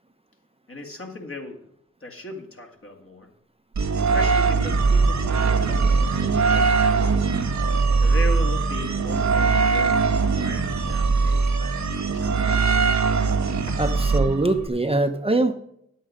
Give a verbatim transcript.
And it's something that will, that should be talked about more. Especially because people try to they will be Absolutely, and I am